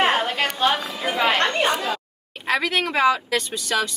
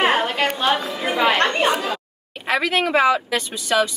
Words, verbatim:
Yeah, like I love your vibe. Everything about this was so